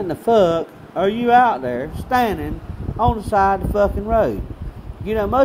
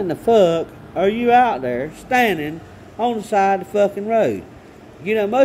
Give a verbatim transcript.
The fuck are you out there standing on the side of the fucking road? You know, most